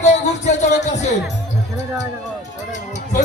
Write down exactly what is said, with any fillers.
ঘুরছে চড়ক কাছে